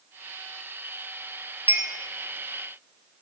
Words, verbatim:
(no speech)